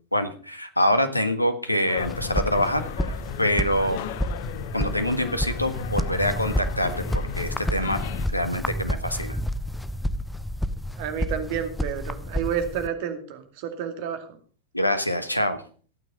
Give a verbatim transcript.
Bueno, ahora tengo que empezar a trabajar, pero cuando tenga un tiempecito volveré a contactarle porque este tema realmente que me fascina. A mí también, Pedro. Ahí voy a estar atento. Suerte en el trabajo. Gracias, chao.